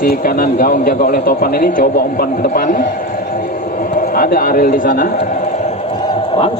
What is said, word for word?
Di kanan gawang jaga oleh Topan ini, coba umpan ke depan. Ada Ariel di sana. Langsung